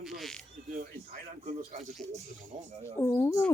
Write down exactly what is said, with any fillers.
So, in Thailand können wir das Ganze grob immer noch. Oh.